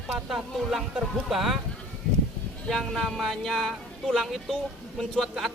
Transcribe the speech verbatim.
Patah tulang terbuka, yang namanya tulang itu mencuat ke atas.